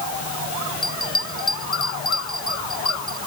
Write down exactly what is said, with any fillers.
(no speech)